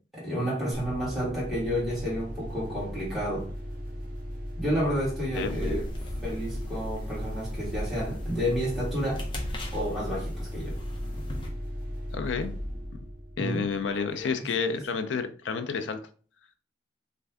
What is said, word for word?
eh, una persona más alta que yo ya sería un poco complicado. Yo la verdad estoy eh, feliz con personas que ya sean de mi estatura o más bajitas que yo. Ok, eh, me, me valió. Sí, es que realmente, realmente eres alto.